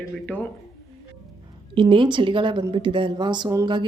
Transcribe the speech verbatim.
ಹೇಳ್ಬಿಟ್ಟು ಇನ್ನೇನು ಚಳಿಗಾಲ ಬಂದುಬಿಟ್ಟಿದೆ ಅಲ್ವಾ, ಸೊ ಹಂಗಾಗಿ